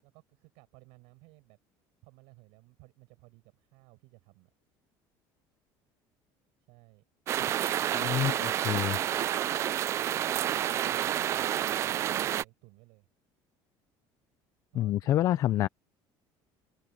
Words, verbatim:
แล้วก็คือกะปริมาณน้ำให้แบบพอมันระเหยแล้วมันจะพอดีกับข้าวที่จะทำอ่ะใช่ตุ่นไว้เลยอืมใช้เวลาทำนาน